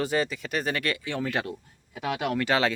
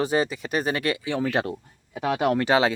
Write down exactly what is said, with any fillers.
যে তেখেতে যেনেকৈ এই অমিতাটো এটা এটা অমিতা লাগিছে